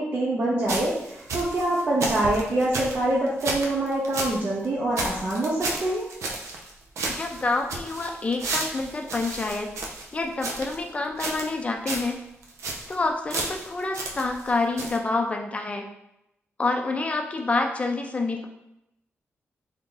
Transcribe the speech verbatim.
Team बन जाए तो क्या पंचायत या सरकारी दफ्तर में हमारे काम जल्दी और आसान हो सकते हैं? जब गांव के युवा एक साथ मिलकर पंचायत या दफ्तरों में काम करवाने जाते हैं तो अफसरों पर थोड़ा सहकारी दबाव बनता है और उन्हें आपकी बात जल्दी सुननी